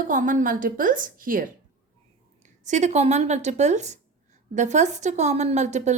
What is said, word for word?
common multiples here. See the common multiples. The first common multiple